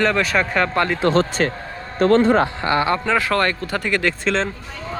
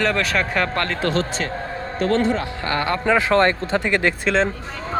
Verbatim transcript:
পয়লা বৈশাখ পালিত হচ্ছে। তো বন্ধুরা, আপনারা সবাই কোথা থেকে দেখছিলেন